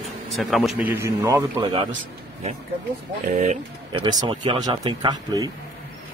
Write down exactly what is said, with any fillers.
central multimídia de nove polegadas, né? É, a versão aqui ela já tem CarPlay,